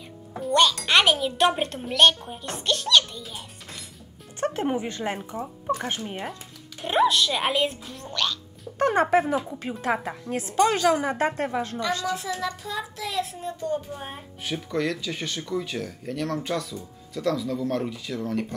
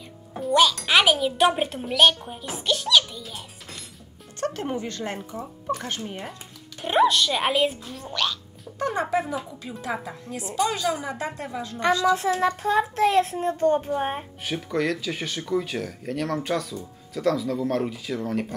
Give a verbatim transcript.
Łe, ale niedobre to mleko, jakieś skiśnięte jest. Co ty mówisz, Lenko? Pokaż mi je. Proszę, ale jest błe. To na pewno kupił tata. Nie spojrzał na datę ważności. A może naprawdę jest niedobre? Szybko jedźcie się, szykujcie. Ja nie mam czasu. Co tam znowu marudzicie, bo mam nie